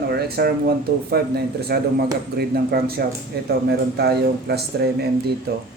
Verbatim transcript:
or X R M one two five na interesadong mag-upgrade ng crankshaft. Ito, meron tayong plus three millimeters dito.